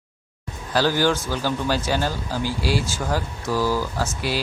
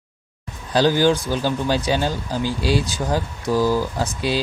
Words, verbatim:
Hello viewers, welcome to my channel. আমি H সোহাগ। তো আজকে